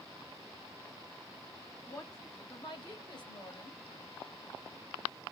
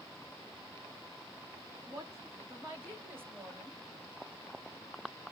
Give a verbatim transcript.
What was my gift this morning?